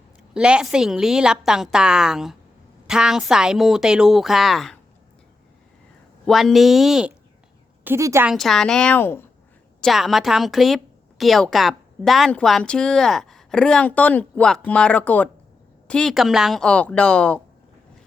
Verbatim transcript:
และสิ่งลี้ลับต่างๆทางสายมูเตลูค่ะวันนี้คิติจังชาแนลจะมาทำคลิปเกี่ยวกับด้านความเชื่อเรื่องต้นกวักมรกตที่กำลังออกดอก